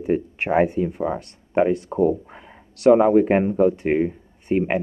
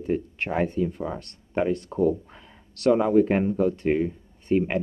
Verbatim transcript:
to try theme for us. That is cool. So now we can go to theme edit.